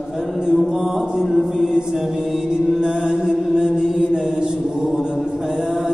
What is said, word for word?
فليقاتل في سبيل الله الذين يشرون الحياة